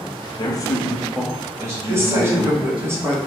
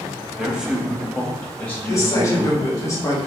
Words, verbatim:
This site in Wimbledon is quite